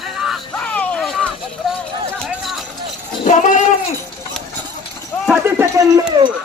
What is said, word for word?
సమయం పది సెకండ్లు.